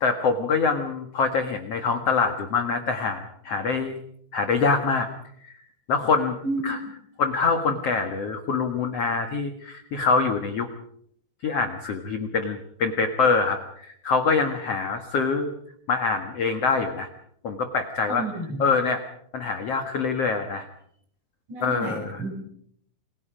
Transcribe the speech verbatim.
แต่ผมก็ยังพอจะเห็นในท้องตลาดอยู่มั่งนะแต่หาหาได้หาได้ยากมากแล้วคนคนเฒ่าคนแก่หรือคุณลุงคุณอาที่ที่เขาอยู่ในยุคที่อ่านหนังสือพิมพ์เป็นเป็นเปเปอร์ครับเขาก็ยังหาซื้อมาอ่านเองได้อยู่นะผมก็แปลกใจว่าเออเนี่ยมันหายากขึ้นเรื่อยๆนะเออ